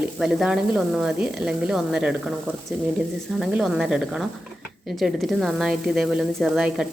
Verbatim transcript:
വലുതാണെങ്കിൽ ഒന്ന് മതി, അല്ലെങ്കിൽ ഒന്നര എടുക്കണം. കുറച്ച് മീഡിയം സൈസ് ആണെങ്കിൽ ഒന്നര എടുക്കണം. എന്നിട്ട് എടുത്തിട്ട് നന്നായിട്ട് ഇതേപോലെ ഒന്ന് ചെറുതായി കട്ട്